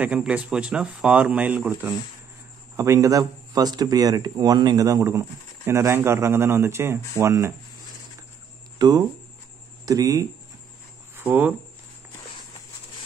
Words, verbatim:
Second place போச்சுன்னா for மைல்னு கொடுத்துருங்க. அப்போ இங்கே தான் ஃபஸ்ட்டு ப்ரியாரிட்டி ஒன்று இங்கே தான் கொடுக்கணும். ஏன்னா ரேங்க் ஆர்டர் அங்கே தானே வந்துச்சு. ஒன்று டூ த்ரீ ஃபோர்